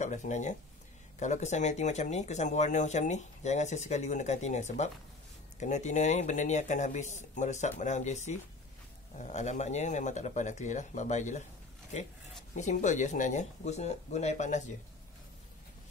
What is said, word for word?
cakap dah sebenarnya. Kalau kesan melting macam ni, kesan berwarna macam ni, jangan sesekali gunakan thinner. Sebab kerana thinner ni, benda ni akan habis meresap dalam jersey. uh, Alamatnya memang tak dapat nak clear lah. Bye bye je lah. Okay, ni simple je sebenarnya. Guna, guna air panas je.